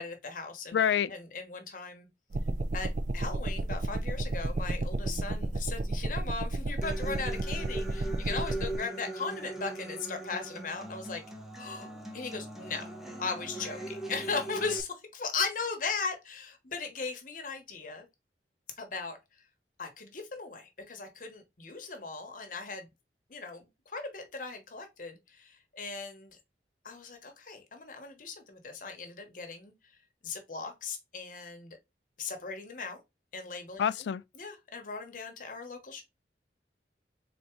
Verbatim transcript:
at the house, and Right. and and one time at Halloween, about five years ago, my oldest son said, "You know, Mom, you're about to run out of candy. You can always go grab that condiment bucket and start passing 'em out." And I was like and he goes, "No, I was joking." And I was like, "Well, I know that." But it gave me an idea about I could give them away because I couldn't use them all, and I had, you know, quite a bit that I had collected, and I was like, "Okay, I'm gonna I'm gonna do something with this." I ended up getting Ziplocs and separating them out and labeling them. Awesome. Yeah, and I brought 'em down to our local sh